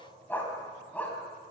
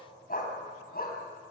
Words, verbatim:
(no speech)